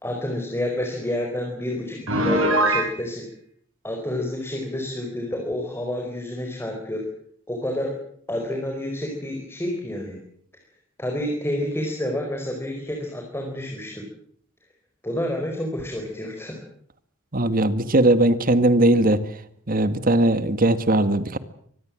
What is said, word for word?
Atın üstüne yaklaşık yerden bir buçuk kilometre yüksektesin. Atı hızlı bir şekilde sürdüğünde o hava yüzüne çarpıyor. O kadar adrenalin yüksek bir şey ki yani. Tabii tehlikesi de var. Mesela bir iki kez attan düşmüştüm. Buna rağmen çok hoşuma gidiyordu. Abi ya bir kere ben kendim değil de e, bir tane genç vardı. Bir